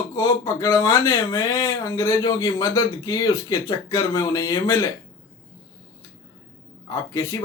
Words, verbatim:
को पकड़वाने में अंग्रेजों की मदद की, उसके चक्कर में उन्हें ये मिले। आप कैसी